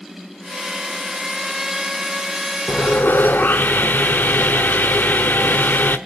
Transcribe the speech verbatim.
(no speech)